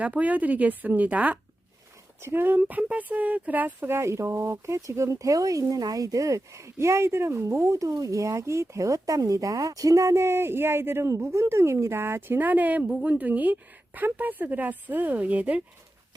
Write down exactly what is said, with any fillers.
보여드리겠습니다. 지금 팜파스 그라스가 이렇게 지금 되어 있는 아이들, 이 아이들은 모두 예약이 되었답니다. 지난해 이 아이들은 묵은둥입니다. 지난해 묵은둥이 팜파스 그라스 얘들